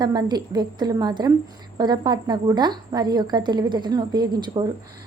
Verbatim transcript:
కొంతమంది వ్యక్తులు మాత్రం పొరపాటున కూడా వారి యొక్క తెలివితేటలను ఉపయోగించుకోరు.